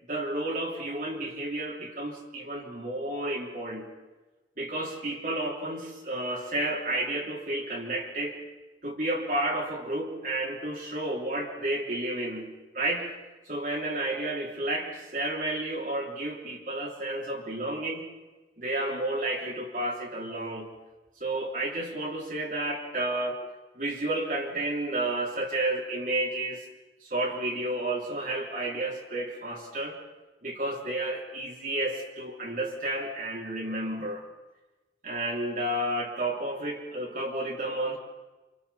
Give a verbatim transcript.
the role of human behavior becomes even more important because people often uh, share idea to feel connected, to be a part of a group, and to show what they believe in, right? So when an idea reflects their value or give people a sense of belonging, they are more likely to pass it along. So I just want to say that uh, visual content uh, such as images, short video also help ideas spread faster because they are easiest to understand and remember. And uh, top of it, algorithm on